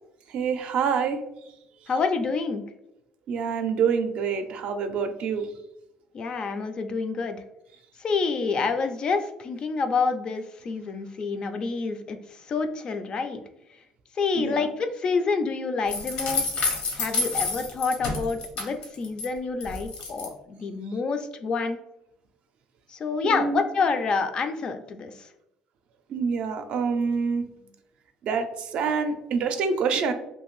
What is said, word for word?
Hey, hi. How are you doing? Yeah, I'm doing great. How about you? Yeah, I'm also doing good. See, I was just thinking about this season. See, nowadays it's so chill, right? See, Yeah. like which season do you like the most? Have you ever thought about which season you like or the most one? So, yeah, what's Mm, your uh, answer to this? yeah, um, that's an interesting question.